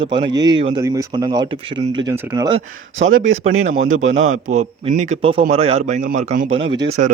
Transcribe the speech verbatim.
பார்த்தீங்கன்னா ஏஐ வந்து அதிகமாக யூஸ் பண்ணுறாங்க, ஆர்டிஃபிஷியல் இன்டெலிஜென்ஸ் இருக்கனால. ஸோ அதை பேஸ் பண்ணி நம்ம வந்து பார்த்தீங்கன்னா இப்போ இன்றைக்கி பெர்ஃபார்மராக யார் பயங்கரமாக இருக்காங்க பார்த்தீங்கன்னா விஜய் சார்